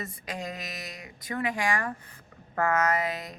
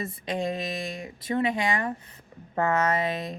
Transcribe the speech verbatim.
is a two and a half by